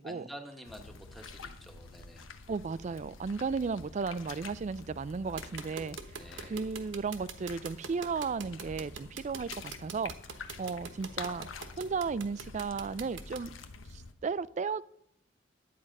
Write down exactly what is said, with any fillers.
안 있고 가는 이만 좀 못할 수도 있죠. 네네. 어 맞아요. "안 가는 이만 못하다."는 말이 사실은 진짜 맞는 것 같은데 네. 그런 것들을 좀 피하는 게 좀 필요할 것 같아서 어 진짜 혼자 있는 시간을 좀 때로 떼어